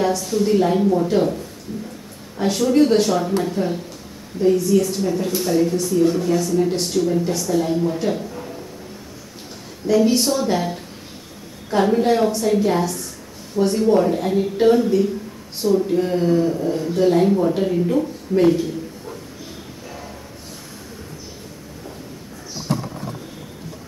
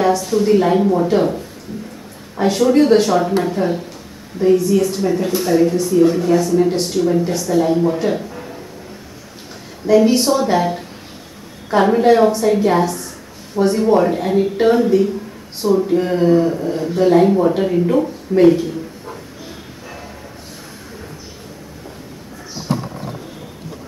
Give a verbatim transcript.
gas through the lime water. I showed you the short method, the easiest method to collect the C O two gas in a test tube and test the lime water. Then we saw that carbon dioxide gas was evolved and it turned the so uh, the lime water into milky.